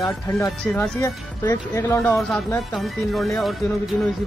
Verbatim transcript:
यार ठंड अच्छी खासी है। तो एक एक लौंडा और साथ में, तो हम तीन लौंडे और तीनों की तीनों इसी